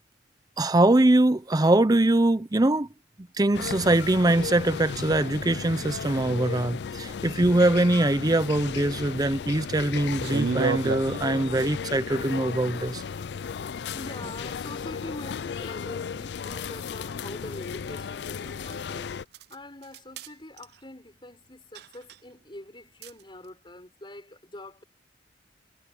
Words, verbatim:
How you how do you you know think society mindset affects the education system overall? If you have any idea about this, then please tell me in brief, and uh, I am very excited to know about this. Yeah, society mindset uh, influences how the medical students and uh, society often defines the success in every few narrow terms like job